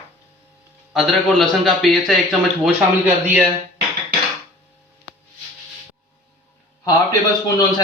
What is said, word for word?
अदरक और लहसुन का पेस्ट है एक चम्मच, वो शामिल कर दिया है। Half table spoon